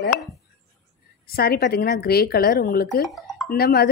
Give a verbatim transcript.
sorry பார்த்தீங்கன்னா grey colour உங்களுக்கு இந்த மாதிரி